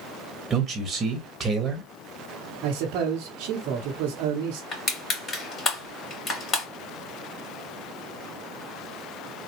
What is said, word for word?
Don't you see, Taylor? I suppose she thought it was only...